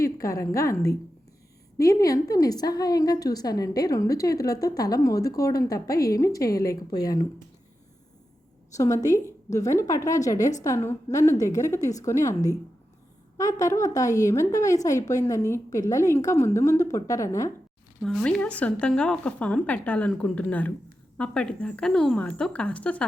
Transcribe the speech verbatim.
చీత్కారంగా అంది. నేను ఎంత నిస్సహాయంగా చూశానంటే రెండు చేతులతో తల మోదుకోవడం తప్ప ఏమీ చేయలేకపోయాను. సుమతి, దువ్వెన పట్రా, జడేస్తాను, నన్ను దగ్గరకు తీసుకొని అంది. ఆ తర్వాత ఏమంత వయసు అయిపోయిందని, పిల్లలు ఇంకా ముందు ముందు పుట్టరనా? మామయ్య సొంతంగా ఒక ఫామ్ పెట్టాలనుకుంటున్నారు. అప్పటిదాకా నువ్వు మాతో కాస్త